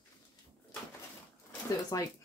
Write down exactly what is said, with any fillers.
It was like